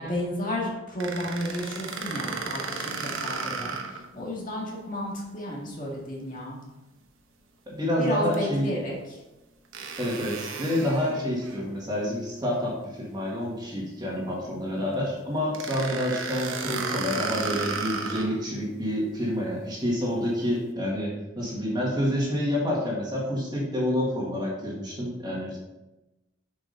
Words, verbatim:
benzer problemleri yaşıyorsun yani farklı şirketlerde. O yüzden çok mantıklı yani söylediğin ya. Biraz, Biraz daha bekleyerek. Şey, evet evet. Ve daha şey istiyorum. Mesela bizim startup bir firmayla on kişiydik yani patronla beraber. Ama şu anda gerçekten daha böyle yüz elli kişilik bir firmaya. İşte ise oradaki yani nasıl diyeyim ben sözleşmeyi yaparken mesela full stack developer olarak girmiştim. Yani